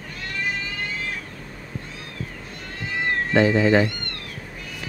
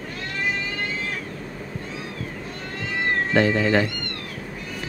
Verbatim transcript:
Đây đây đây.